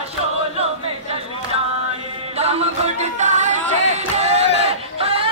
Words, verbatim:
शोलों में जल जाए, दम घुटता